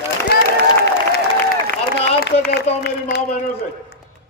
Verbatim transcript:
और मैं आपसे कहता हूं मेरी माँ बहनों से,